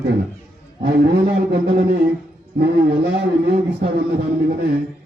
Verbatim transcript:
ఆ ఇరవై నాలుగు గంటలని మనం ఎలా వినియోగిస్తామన్న దాని మీదనే